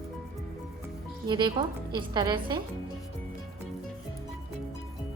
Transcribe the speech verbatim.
ये देखो इस तरह से